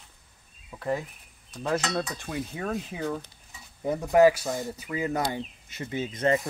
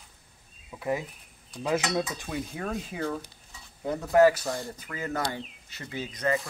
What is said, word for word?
Okay? The measurement between here and here and the backside at three and nine should be exactly